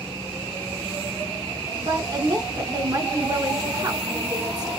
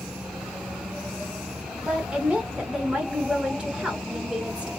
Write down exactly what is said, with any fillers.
but admit that they might be willing to help in advance.